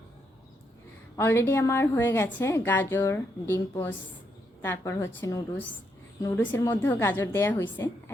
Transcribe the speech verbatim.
Already আমার হয়ে গেছে গাজর, ডিম পোস্ট, তারপর হচ্ছে নুডলস। নুডলসের মধ্যেও গাজর দেয়া হয়েছে।